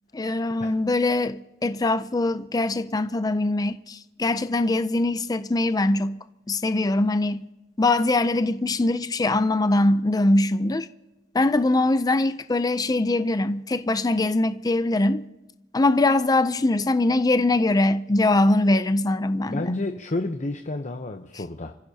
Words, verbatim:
Ee, Böyle etrafı gerçekten tadabilmek, gerçekten gezdiğini hissetmeyi ben çok seviyorum. Hani bazı yerlere gitmişimdir, hiçbir şey anlamadan dönmüşümdür. Ben de buna o yüzden ilk böyle şey diyebilirim. Tek başına gezmek diyebilirim. Ama biraz daha düşünürsem yine yerine göre cevabını veririm sanırım ben de. Bence şöyle bir değişken daha var bu soruda.